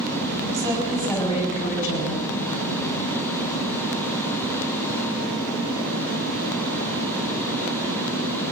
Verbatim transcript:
So we celebrate Purgatory.